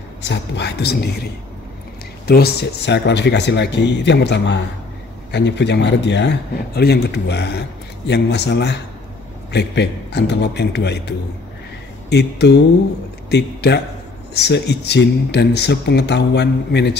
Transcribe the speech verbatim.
satwa itu sendiri. Terus saya klarifikasi lagi, itu yang pertama, kan nyebut yang Maret ya. Lalu yang kedua, yang masalah blackback antelope yang dua itu, itu tidak seizin dan sepengetahuan manajemen